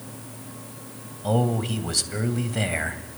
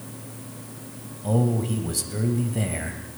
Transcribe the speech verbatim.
Oh, he was early there.